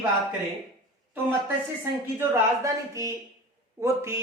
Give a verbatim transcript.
बात करें तो मत्स्य संघ की जो राजधानी थी वो थी